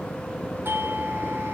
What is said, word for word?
(no speech)